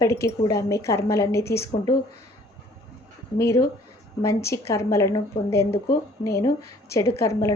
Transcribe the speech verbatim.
ఇప్పటికీ కూడా మీ కర్మలన్నీ తీసుకుంటూ మీరు మంచి కర్మలను పొందేందుకు నేను చెడు కర్మలను